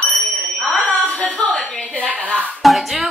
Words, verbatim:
あなたの通りって言ってだから。